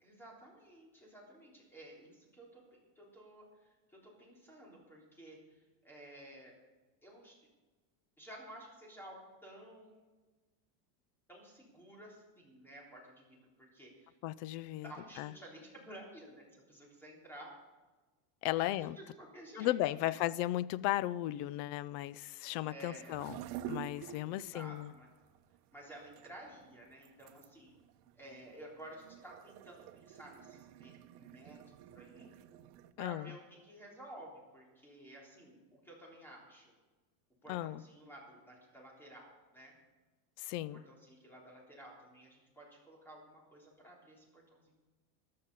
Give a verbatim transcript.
Exatamente, exatamente. É isso que eu tô pen que eu tô que eu tô pensando, porque, eh, eu j já não acho que seja algo tão tão seguro assim, né, a porta de vidro, porque A porta de dá vidro, um é. chute ali e quebraria, né, se a pessoa quiser entrar Ela entra de entra. qualquer Tudo bem, jeito. vai fazer muito barulho, né, mas chama É. atenção, mas mesmo assim, Exato, né. mas mas ela entraria, né, então assim, eh, e agora a gente tá tentando pensar nesses me métodos aí, pra ver Hã. o que que resolve, porque, assim, o que eu também acho, o Hã. portãozinho lá do daqui da lateral, né, o Sim. portãozinho aqui lá da lateral, também a gente pode colocar alguma coisa pra abrir esse portãozinho.